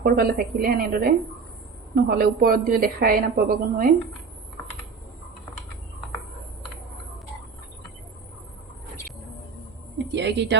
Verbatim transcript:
ওপৰফালে থাকিলে এনেদৰে নহলে ওপৰত দিলে দেখাই নাপাব কোনোৱে এতিয়া এইটা